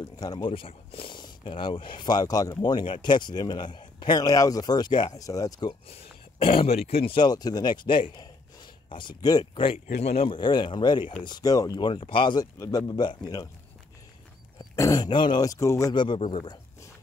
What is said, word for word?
kind of motorcycle. And I was five o'clock in the morning. I texted him, and I, apparently I was the first guy, so that's cool. But he couldn't sell it to the next day. I said, "Good, great. Here's my number. Everything. I'm ready. Let's go. You want a deposit? Blah blah blah. You know." No, no, it's cool. Blah blah blah blah blah.